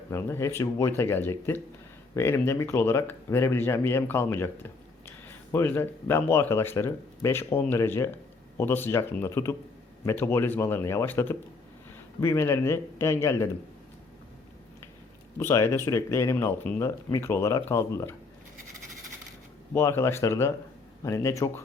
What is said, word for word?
Hepsi bu boyuta gelecekti. Ve elimde mikro olarak verebileceğim bir yem kalmayacaktı. O yüzden ben bu arkadaşları beş on derece oda sıcaklığında tutup metabolizmalarını yavaşlatıp büyümelerini engelledim. Bu sayede sürekli elimin altında mikro olarak kaldılar. Bu arkadaşları da hani ne çok